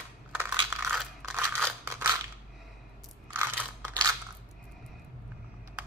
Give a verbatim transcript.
(no speech)